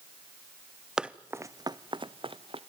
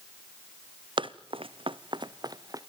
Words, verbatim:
(no speech)